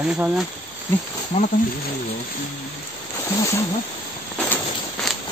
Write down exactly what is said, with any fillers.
Ini soalnya. Nih, mana tadi? Mana, mana?